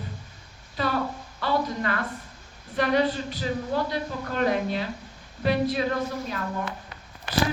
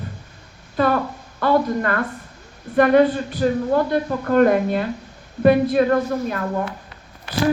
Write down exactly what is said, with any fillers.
To od nas zależy, czy młode pokolenie będzie rozumiało,